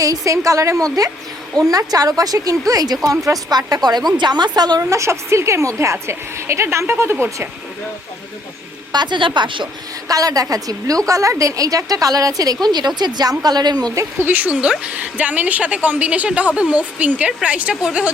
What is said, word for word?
এই সেম কালারের মধ্যে ওনার চারপাশে কিন্তু এই যে কন্ট্রাস্ট পার্টটা করে এবং জামা সালোয়ার ওনা সব সিল্কের মধ্যে আছে। এটার দামটা কত পড়ছে? পাঁচ হাজার পাঁচশো। কালার দেখাচ্ছি ব্লু কালার, দেন এইটা একটা কালার আছে দেখুন যেটা হচ্ছে জাম কালারের মধ্যে, খুবই সুন্দর। জামের সাথে কম্বিনেশনটা হবে মুভ পিঙ্কের। প্রাইসটা পড়বে